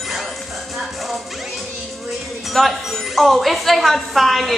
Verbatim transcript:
Like, oh, if they had Fang in